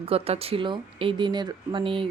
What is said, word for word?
অভিজ্ঞতা ছিল এই দিনের মানে